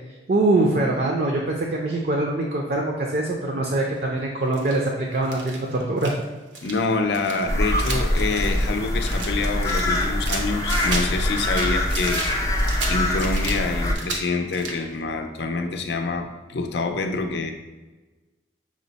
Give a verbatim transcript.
Uf, hermano, yo pensé que México era el único enfermo que hacía eso, pero no sabía que también en Colombia les aplicaban la misma tortura. No, la, de hecho, eh, es algo que se ha peleado en los últimos años. No sé si sabías que en Colombia hay un presidente que actualmente se llama Gustavo Petro, que